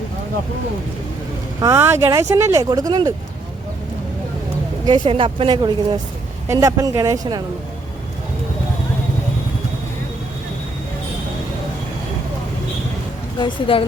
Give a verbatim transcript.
ആ ഗണേശനല്ലേ കൊടുക്കുന്നുണ്ട്. ഗണേശൻ എൻ്റെ അപ്പനെ കുളിക്കുന്നത്. എൻ്റെ അപ്പൻ ഗണേശനാണെന്ന്. ഇതാണ്